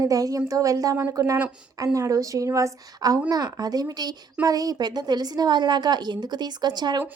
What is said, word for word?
ధైర్యంతో వెళ్దామనుకున్నాను అన్నాడు శ్రీనివాస్. అవునా, అదేమిటి మరి? పెద్ద తెలిసిన వాళ్ళలాగా ఎందుకు తీసుకొచ్చారు?